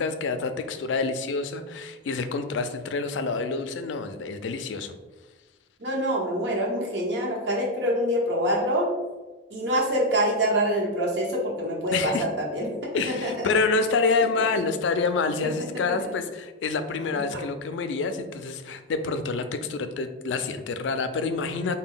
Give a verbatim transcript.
Sabes que da esa textura deliciosa y ese contraste entre lo salado y lo dulce, no, es, es delicioso. No, no, me muero, es muy genial. Ojalá espero algún día probarlo y no hacer carita rara en el proceso porque me puede pasar también. Pero no estaría de mal, no estaría mal. Si haces caras, pues es la primera vez que lo comerías, entonces de pronto la textura te la sientes rara, pero imagínate.